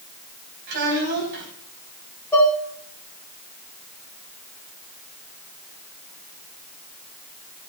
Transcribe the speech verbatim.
Honey.